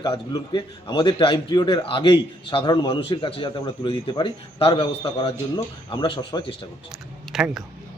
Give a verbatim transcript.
কাজগুলোকে আমাদের টাইম পিরিয়ডের আগেই সাধারণ মানুষের কাছে যাতে আমরা তুলে দিতে পারি তার ব্যবস্থা করার জন্য আমরা সবসময় চেষ্টা করছি। Thank you.